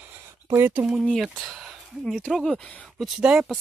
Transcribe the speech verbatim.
Поэтому нет, не трогаю. Вот сюда я посадила.